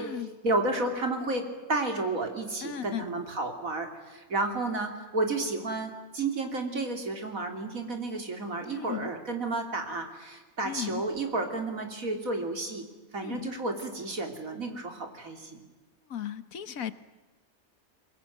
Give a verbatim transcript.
有的时候他们会带着我一起跟他嗯嗯。们跑玩儿，然后呢，我就喜欢今天跟这个学生玩儿，明天跟那个学生玩儿，一会嗯。儿跟他们打打嗯。球，一会儿跟他们去做游戏，反正嗯。就是我自己选择，那个时候好开心。哇，听起来